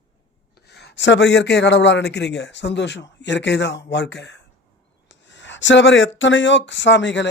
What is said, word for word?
சில பேர் இயற்கையை கடவுளாக நினைக்கிறீங்க, சந்தோஷம், இயற்கை தான் வாழ்க்கை. சில பேர் எத்தனையோ சாமிகளை